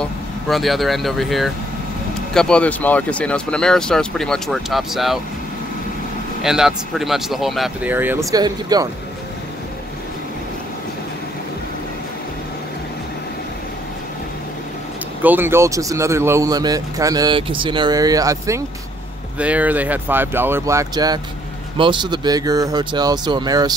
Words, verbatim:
We're on the other end over here. A couple other smaller casinos, but Ameristar is pretty much where it tops out. And that's pretty much the whole map of the area. Let's go ahead and keep going. Golden Gulch is another low limit kind of casino area. I think there they had five dollar blackjack. Most of the bigger hotels, so Ameristar